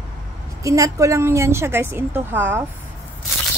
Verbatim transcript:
Kinat ko lang yan siya guys into half.